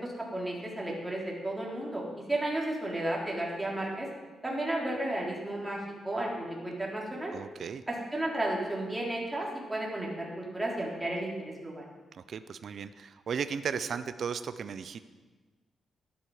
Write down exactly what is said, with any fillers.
los japoneses a lectores de todo el mundo, y Cien años de soledad de García Márquez también abrió el realismo mágico al público internacional. Ok, Así que una traducción bien hecha sí puede conectar culturas y ampliar el interés global. ok, pues muy bien. Oye, qué interesante todo esto que me dijiste.